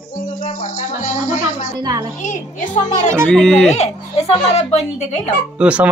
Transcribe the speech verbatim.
अब